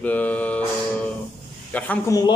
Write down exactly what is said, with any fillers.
يرحمكم الله.